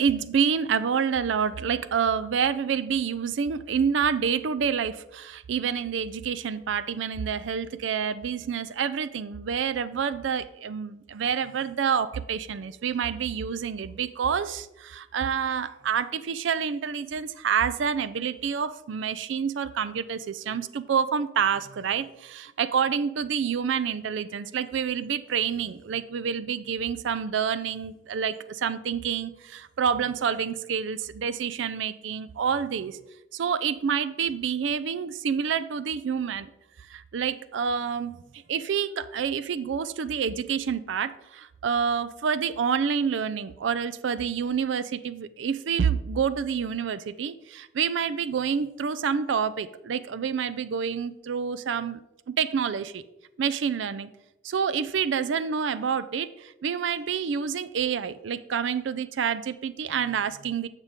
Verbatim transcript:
it's been evolved a lot, like uh, where we will be using in our day to day life, even in the education part, even in the healthcare business, everything, wherever the um, wherever the occupation is, we might be using it, because uh, artificial intelligence has an ability of machines or computer systems to perform tasks, right, according to the human intelligence. Like we will be training, like we will be giving some learning, like some thinking, problem solving skills, decision making, all these. So it might be behaving similar to the human. Like um, if he if he goes to the education part, uh, for the online learning, or else for the university, if we go to the university, we might be going through some topic, like we might be going through some technology, machine learning. So if he doesn't know about it, we might be using AI, like coming to the chat gpt and asking the